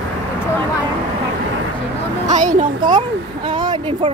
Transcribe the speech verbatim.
Ai nong con, uh,